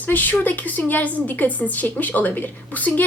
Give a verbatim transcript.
Ve şuradaki sünger sizin dikkatinizi çekmiş olabilir. Bu sünger